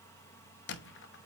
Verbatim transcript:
(no speech)